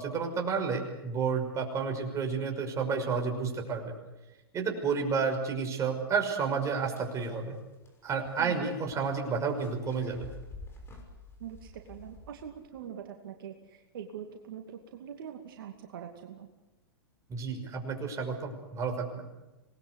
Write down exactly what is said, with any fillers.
সচেতনতা বাড়লে বোর্ড বা কমিটির প্রয়োজনীয়তা সবাই সহজে বুঝতে পারবে। এতে পরিবার, চিকিৎসক আর সমাজে আস্থা তৈরি হবে, আর আইনি ও সামাজিক বাধাও কিন্তু কমে যাবে। বুঝতে পারলাম। অসংখ্য ধন্যবাদ আপনাকে এই গুরুত্বপূর্ণ তথ্যগুলো দিয়ে আমাকে সাহায্য করার জন্য। জি, আপনাকেও স্বাগতম। ভালো থাকবেন।